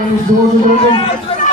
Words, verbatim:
Thank you.